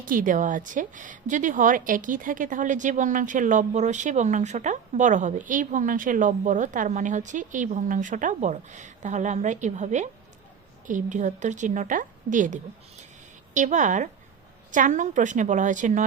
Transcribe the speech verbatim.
একই দেওয়া আছে। যদি হর একই থাকে তাহলে যে ভগ্নাংশের লব বড় সে ভগ্নাংশটা বড় হবে। এই ভগ্নাংশের লব বড় তার মানে হচ্ছে এই ভগ্নাংশটা বড়। তাহলে আমরা এভাবে এই বৃহত্তর চিহ্নটা দিয়ে দেব। এবার চার নং প্রশ্নে বলা হয়েছে